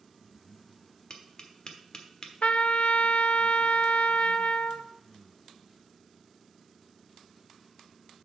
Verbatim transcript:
(no speech)